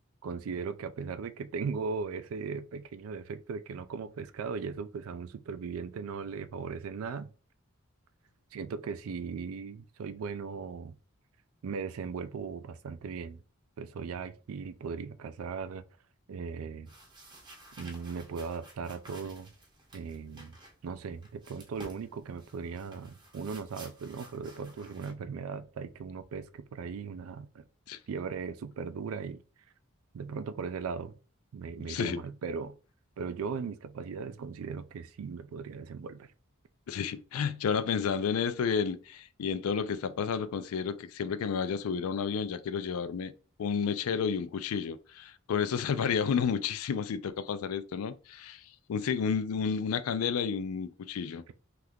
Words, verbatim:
Considero que a pesar de que tengo ese pequeño defecto de que no como pescado y eso pues a un superviviente no le favorece nada, siento que si soy bueno, me desenvuelvo bastante bien. Pues soy ágil, podría cazar, eh, mm, me puedo adaptar a todo. eh, no sé, de pronto lo único que me podría, uno no sabe, pues no, pero de pronto alguna enfermedad hay que uno pesque por ahí, una fiebre súper dura y de pronto por ese lado me, me iría Sí, mal, pero, pero yo en mis capacidades considero que sí me podría desenvolver. sí. Yo ahora pensando en esto y, el, y en todo lo que está pasando, considero que siempre que me vaya a subir a un avión ya quiero llevarme un mechero y un cuchillo. Con eso salvaría uno muchísimo si toca pasar esto, ¿no? Un, ci- un- un- una candela y un cuchillo.